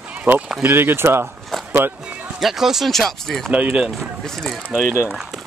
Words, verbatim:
Well, you did a good try, but... Got closer than Chops did. No, you didn't. Yes, you did. No, you didn't.